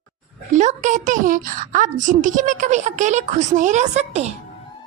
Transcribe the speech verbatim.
लोग कहते हैं आप जिंदगी में कभी अकेले खुश नहीं रह सकते।